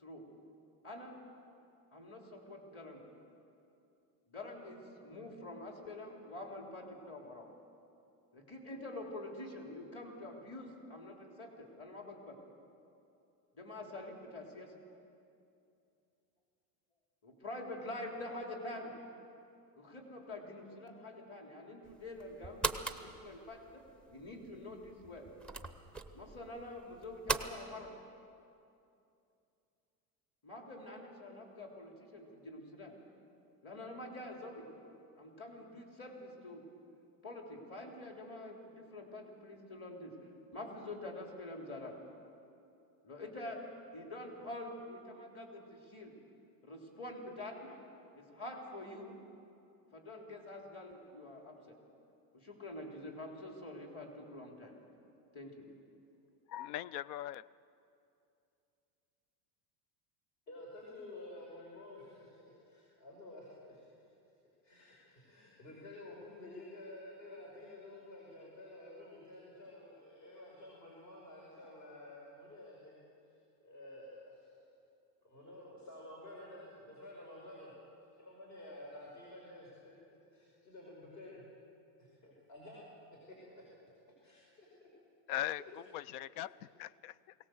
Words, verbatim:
true. Ana, I'm not support Garang. Garang is moved from Aspera, Wamal Party to Amaro. They keep interlope politicians, you come to abuse, I'm not accepted. I'm not Bakbar. Jama Salim with Asias. Private life, the Hajatani. You keep not like Jinub Sudan Hajatani. And in today, the government, you need to know this well. Masalana, Muzo Jama Amaro. Mafem Nani shall not be a politician to Jinub Sudan. I'm coming to do service to politics. Five years, different party, please to learn this. Mafuzota das Peram Zara. No, it you don't hold it shield. Respond to that. It's hard for you. If I don't get Asgal, you are upset. Shukran, Joseph. I'm so sorry if I took a long time. Thank you. Ninja, go ahead. Eh, cũng bởi syarikat.